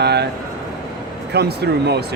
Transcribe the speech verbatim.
uh, comes through most